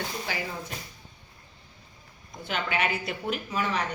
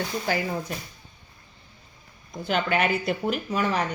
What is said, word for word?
શું કાંઈ ન છે. તો જો આપણે આ રીતે પૂરી વણવાની